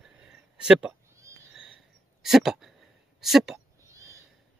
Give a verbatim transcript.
C'est pas. C'est pas. C'est pas.